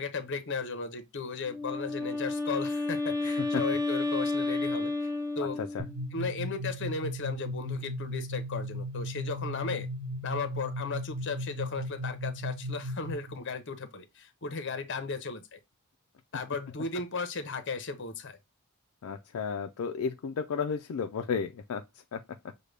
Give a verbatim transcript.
একটা ব্রেক নেওয়ার জন্য যে একটু ওই যে বলে না যে নেচারস কল সবাই একটু ওরকম আসলে রেডি হবে। তো আচ্ছা, আচ্ছা। এমনে এমনিতে আসলে নেমেছিলাম যে বন্ধুকে একটু ডিস্ট্রাক্ট করার জন্য। তো সে যখন নামে, নামার পর আমরা চুপচাপ সে যখন আসলে তার কাজ ছাড়ছিল আমরা এরকম গাড়িতে উঠে পড়ি। উঠে গাড়ি টান দিয়ে চলে যাই। তারপর দুই দিন পর সে ঢাকায় এসে পৌঁছায়। আচ্ছা, তো এরকমটা করা হয়েছিল পরে? আচ্ছা।